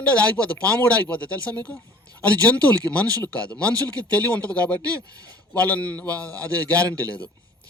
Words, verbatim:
అది ఆగిపోద్ది, పాము కూడా ఆగిపోద్ది తెలుసా మీకు. అది జంతువులకి, మనుషులకు కాదు. మనుషులకి తెలివి ఉంటుంది కాబట్టి వాళ్ళని అది గ్యారంటీ లేదు.